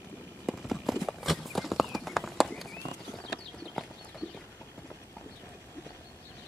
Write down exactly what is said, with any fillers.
(no speech)